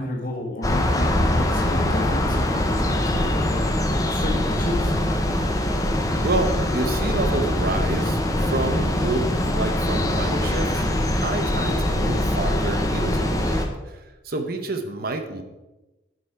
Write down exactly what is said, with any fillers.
Under global warming. Well, you see level rise from like from climate change nine times going farther into the world. So beaches might